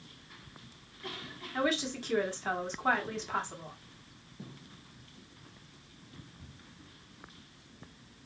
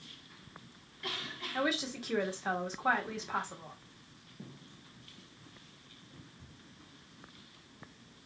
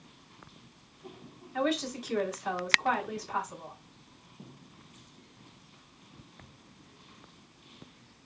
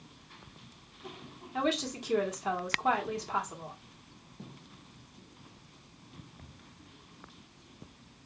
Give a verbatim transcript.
I wish to secure this fellow as quietly as possible.